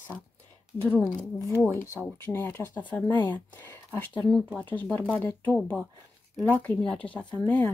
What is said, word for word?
drum, voi sau cine e această femeie, așternut acest bărbat de tobă, lacrimile acestea femeie,